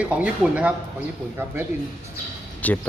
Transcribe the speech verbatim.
ของญี่ปุ่นนะครับของญี่ปุ่นครับ Made in Japan